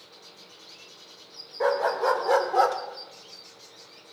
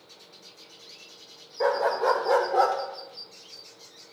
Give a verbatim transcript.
(no speech)